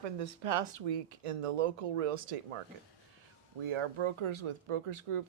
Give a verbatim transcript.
happened this past week in the local real estate market. We are brokers with Brokers Group